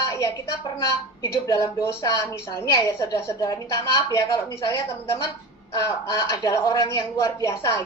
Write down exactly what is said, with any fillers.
ya kita pernah hidup dalam dosa, misalnya ya saudara-saudara minta maaf ya kalau misalnya teman-teman uh, uh, adalah orang yang luar biasa